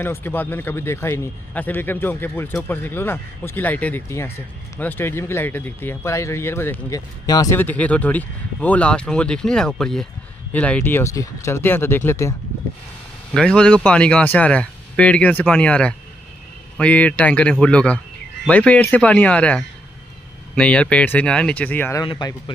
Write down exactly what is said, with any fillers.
मैंने उसके बाद मैंने कभी देखा ही नहीं। ऐसे विक्रम चौक के पुल से ऊपर से निकलो ना, उसकी लाइटें दिखती हैं ऐसे, मतलब स्टेडियम की लाइटें दिखती हैं। पर आज रियल में देखेंगे, यहाँ से भी दिख रही है थोड़ी थोड़ी, वो लास्ट में वो दिख नहीं रहा ऊपर, ये ये लाइट ही है उसकी। चलते हैं तो देख लेते हैं। गाइस वो देखो पानी कहाँ से आ रहा है, पेड़ के अंदर से पानी आ रहा है, और ये टैंकर है फूलों का। भाई पेड़ से पानी आ रहा है? नहीं यार पेड़ से नहीं आ रहा है, नीचे से ही आ रहा है, उन्होंने पाइप ऊपर